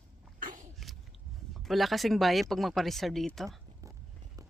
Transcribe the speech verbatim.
Wala kasing bayan pag magpa-reserve dito.